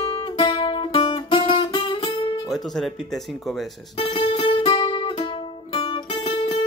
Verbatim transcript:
O esto se repite cinco veces.